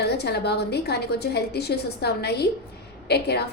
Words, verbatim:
చాలా బాగుంది, కానీ కొంచెం హెల్త్ ఇష్యూస్ వస్తూ ఉన్నాయి. Take care of